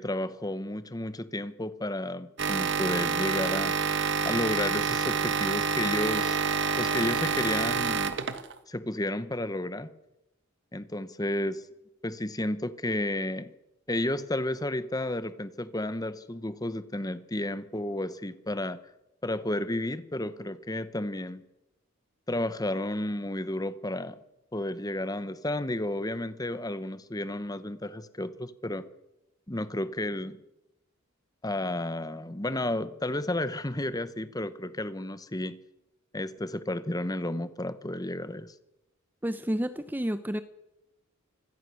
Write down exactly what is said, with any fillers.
trabajó mucho, mucho tiempo para como poder llegar a, a lograr esos objetivos que ellos, pues que ellos se querían, se pusieron para lograr. Entonces, pues sí siento que ellos tal vez ahorita de repente se puedan dar sus lujos de tener tiempo o así para, para poder vivir, pero creo que también trabajaron muy duro para poder llegar a donde estaban. Digo, obviamente algunos tuvieron más ventajas que otros, pero no creo que el, ah, bueno, tal vez a la gran mayoría sí, pero creo que algunos sí este, se partieron el lomo para poder llegar a eso. Pues fíjate que yo creo